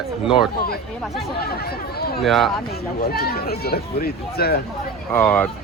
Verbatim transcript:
North. Yeah. Oh,